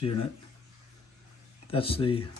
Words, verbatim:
unit. That's the